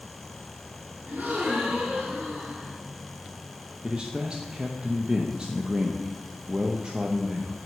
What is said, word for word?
It is best kept in bins in the green, well-trodden lanes.